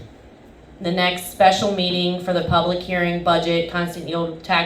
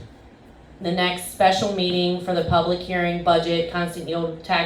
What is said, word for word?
The next special meeting for the public hearing budget constant yield tax